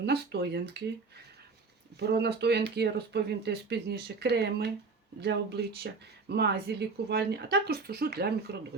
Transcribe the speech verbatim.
настоянки. Про настоянки я розповім теж пізніше. Креми для обличчя, мазі лікувальні, а також сушу для мікродозів.